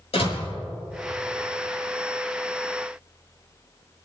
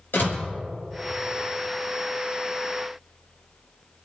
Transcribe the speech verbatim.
(no speech)